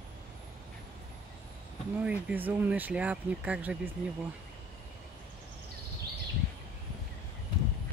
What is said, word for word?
Ну и безумный шляпник, как же без него.